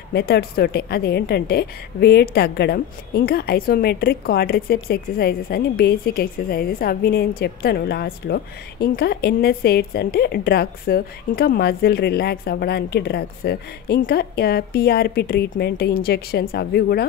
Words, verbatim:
Methods తోటే. అదేంటంటే wait తగ్గడం, ఇంకా ఐసోమెట్రిక్ క్వాడ్రిసెప్స్ ఎక్సర్సైజెస్ అని బేసిక్ ఎక్సర్సైజెస్, అవి నేను చెప్తాను లాస్ట్లో. ఇంకా ఎన్ఎస్ఏడ్స్ అంటే డ్రగ్స్, ఇంకా మజిల్ రిలాక్స్ అవ్వడానికి డ్రగ్స్, ఇంకా పిఆర్పి ట్రీట్మెంట్ ఇంజెక్షన్స్ అవి కూడా